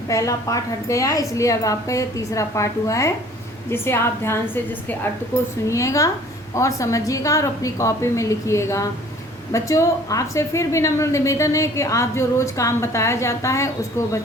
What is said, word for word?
पहला पार्ट हट गया, इसलिए अब आपका ये तीसरा पार्ट हुआ है, जिसे आप ध्यान से जिसके अर्थ को सुनिएगा और समझिएगा और अपनी कॉपी में लिखिएगा। बच्चों, आपसे फिर भी नम्र निवेदन है कि आप जो रोज़ काम बताया जाता है उसको